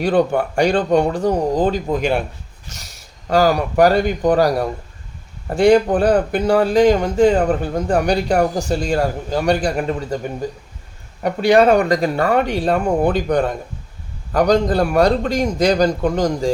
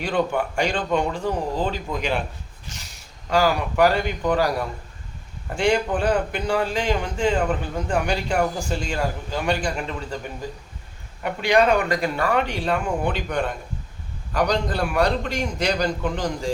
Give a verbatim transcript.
Europa ஐரோப்பா முழுதும் ஓடி போகிறாங்க. ஆமாம், பரவி போகிறாங்க அவங்க. அதே போல் பின்னாலே வந்து அவர்கள் வந்து அமெரிக்காவுக்கும் செல்கிறார்கள், அமெரிக்கா கண்டுபிடித்த பின்பு. அப்படியாக அவர்களுக்கு நாடு இல்லாமல் ஓடி போகிறாங்க. அவங்கள மறுபடியும் தேவன் கொண்டு வந்து